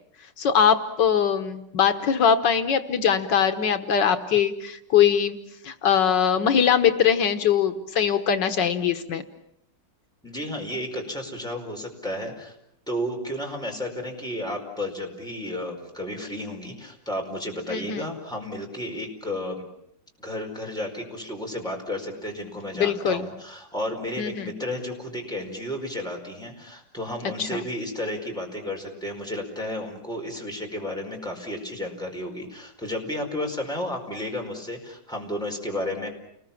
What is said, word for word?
सो आप अ, बात करवा पाएंगे अपने जानकार में, अगर आपके कोई अ, महिला मित्र हैं जो संयोग करना चाहेंगी इसमें। जी हाँ, ये एक अच्छा सुझाव हो सकता है। तो क्यों ना हम ऐसा करें कि आप जब भी अ, कभी फ्री होंगी तो आप मुझे हम्म बताइएगा। हम्म। हम मिलके एक अ, घर घर जाके कुछ लोगों से बात कर सकते हैं जिनको मैं जानता बिल्कुल। हूँ। और मेरे हम्म एक हम्म। मित्र है जो खुद एक एनजीओ भी चलाती हैं। तो हम उनसे अच्छा। भी इस तरह की बातें कर सकते हैं। मुझे लगता है उनको इस विषय के बारे में काफी अच्छी जानकारी होगी। तो जब भी आपके पास समय हो आप मिलिएगा मुझसे। हम दोनों इसके बारे में